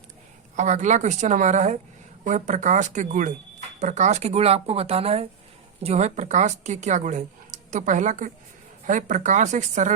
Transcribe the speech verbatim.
अब अगला क्वेश्चन हमारा है वो है प्रकाश के गुण। प्रकाश के गुण आपको बताना है जो है प्रकाश के क्या गुण है। तो पहला है प्रकाश एक सरल